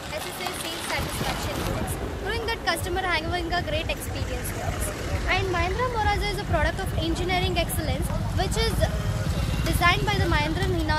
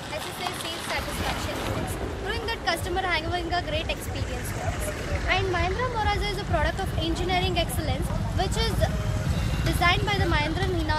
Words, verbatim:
S S L sales satisfaction index, proving that customer having a great experience with us. And Mahindra Moraza is a product of engineering excellence, which is designed by the Mahindra